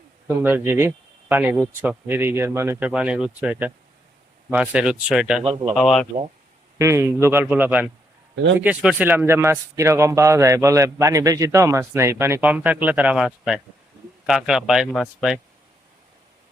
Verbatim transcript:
সৌন্দর্যেরই পানির উৎস, এদিকের মানুষের পানির উৎস এটা, মাছের উৎস এটা পাওয়ার। হম লোকাল পোলা পান। জিজ্ঞেস করছিলাম যে মাছ কিরকম পাওয়া যায়, বলে পানি বেশি তো মাছ নেই, পানি কম থাকলে তারা মাছ পায়, কাঁকড়া পায়, মাছ পায়।